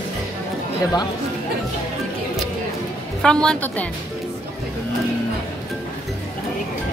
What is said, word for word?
Diba? From one to ten.